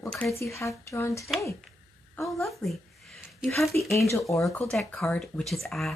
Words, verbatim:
what cards you have drawn today. Oh, lovely. You have the Angel Oracle deck card, which is asked,